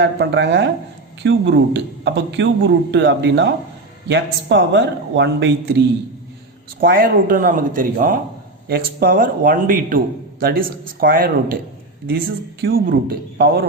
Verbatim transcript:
Add பண்ணுறாங்க cube route. அப்போ cube route அப்படின்னா X power one by three. Square ரூட்டுன்னு நமக்கு தெரியும். X power one by two, that is square route. This is cube route. Power